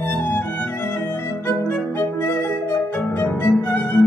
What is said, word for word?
(no speech)